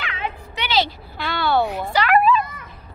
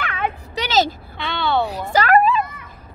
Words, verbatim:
I'm spinning. Ow. Sorry.